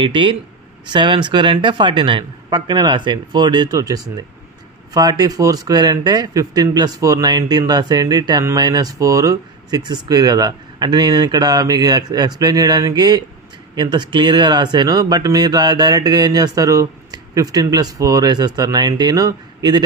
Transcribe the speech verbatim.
Eighteen, seven square అంటే forty nine, పక్కనే రాసేయండి, four digit వచ్చేసింది. ఫార్టీ ఫోర్ స్క్వేర్ అంటే fifteen plus four nineteen రాసేయండి, ten minus four six square కదా. అంటే నేను ఇక్కడ మీకు ఎక్స్ ఎక్స్ప్లెయిన్ చేయడానికి ఇంత క్లియర్గా రాశాను, బట్ మీరు డైరెక్ట్గా ఏం చేస్తారు, ఫిఫ్టీన్ ప్లస్ ఫోర్ వేసేస్తారు నైన్టీన్, ఇది